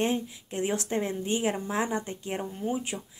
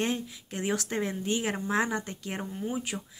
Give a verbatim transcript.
Que Dios te bendiga, hermana, te quiero mucho.